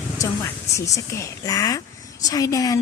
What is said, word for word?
จังหวัดศรีสะเกษและชายแดน